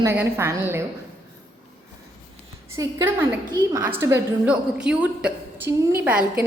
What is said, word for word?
ఉన్నా కానీ ఫ్యాన్లు లేవు. సో ఇక్కడ మనకి మాస్టర్ బెడ్రూమ్లో ఒక క్యూట్ చిన్ని బాల్కనీ